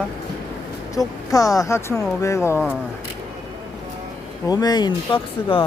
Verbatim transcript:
쪽파 사천오백 원, 로메인 박스가